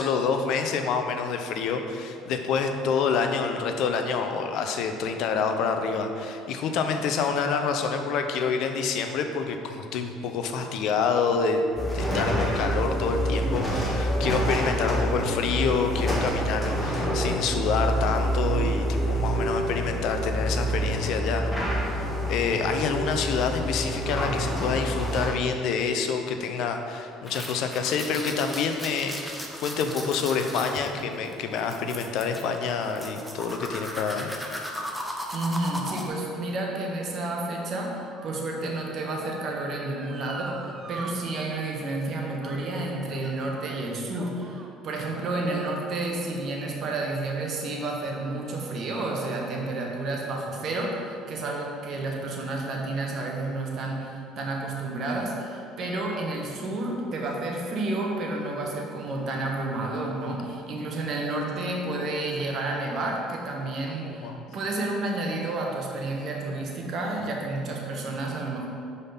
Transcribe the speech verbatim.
Solo dos meses más o menos de frío, después todo el año, el resto del año hace treinta grados para arriba. Y justamente esa es una de las razones por las que quiero ir en diciembre, porque como estoy un poco fatigado de, de estar en el calor todo el tiempo, quiero experimentar un poco el frío, quiero caminar sin sudar tanto y tipo, más o menos experimentar, tener esa experiencia ya. Eh, ¿Hay alguna ciudad específica en la que se pueda disfrutar bien de eso, que tenga muchas cosas que hacer, pero que también me cuente un poco sobre España, que me, que me haga experimentar España y todo lo que tiene para ver? Sí, pues mira que en esa fecha, por suerte no te va a hacer calor en ningún lado, pero sí hay una diferencia notoria entre el norte y el sur. Por ejemplo, en el norte, si vienes para diciembre, sí va a hacer mucho frío, o sea, temperaturas bajo cero, que es algo que las personas latinas a veces no están tan acostumbradas, pero en el sur te va a hacer frío, pero no va a ser como tan abrumador, ¿no? Incluso en el norte puede llegar a nevar, que también puede ser un añadido a tu experiencia turística, ya que muchas personas a lo mejor